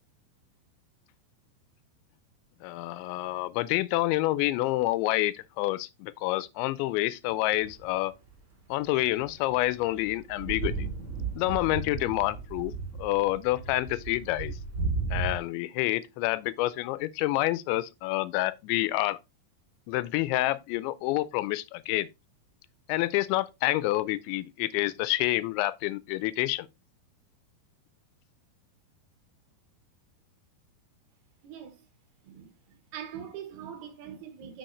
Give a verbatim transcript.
Uh, but deep down, you know, we know why it hurts because on the way survives, uh, on the way, you know, survives only in ambiguity. The moment you demand proof, uh, the fantasy dies, and we hate that because you know it reminds us uh, that we are that we have you know overpromised again. And it is not anger we feel; it is the shame wrapped in irritation. Yes, and notice how defensive we get.